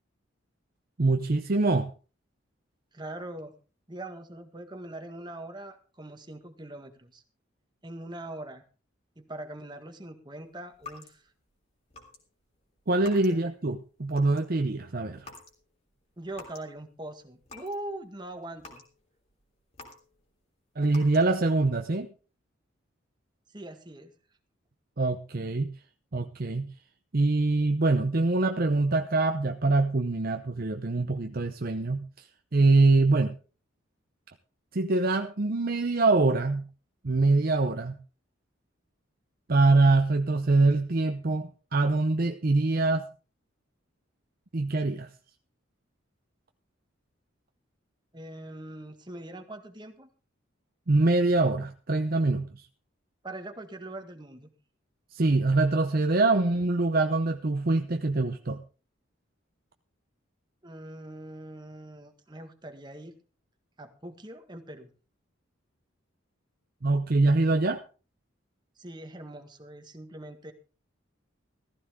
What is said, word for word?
Muchísimo. Claro, digamos, uno puede caminar en una hora como cinco kilómetros. En una hora. Y para caminar los cincuenta, uff. ¿Cuál elegirías tú? ¿Por dónde te irías? A ver. Yo cavaría un pozo. Uh, no aguanto. Elegiría la segunda, ¿sí? Sí, así es. Ok, ok. Y bueno, tengo una pregunta acá ya para culminar, porque yo tengo un poquito de sueño. Eh, bueno, si te dan media hora, media hora para retroceder el tiempo, ¿a dónde irías y qué harías? Eh, si me dieran cuánto tiempo, Media hora, treinta minutos. para ir a cualquier lugar del mundo. Sí, retroceder a un lugar donde tú fuiste que te gustó. Mm, me gustaría ir a Puquio, en Perú. Ok, ¿ya has ido allá? Sí, es hermoso, es simplemente